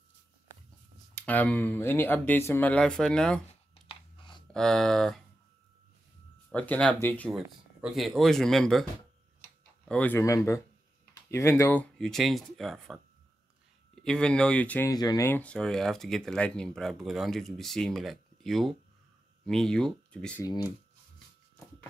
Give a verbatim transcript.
Um, any updates in my life right now? Uh, what can I update you with? Okay, always remember, always remember, even though you changed, ah, fuck. Even though you changed your name, sorry, I have to get the lightning, bro, because I want you to be seeing me like you, me, you, to be seeing me.